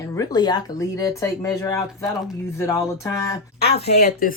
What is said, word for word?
And really, I could leave that tape measure out because I don't use it all the time. I've had this